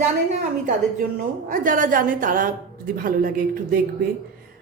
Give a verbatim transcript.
জানে না আমি তাদের জন্য, আর যারা জানে তারা যদি ভালো লাগে একটু দেখবে।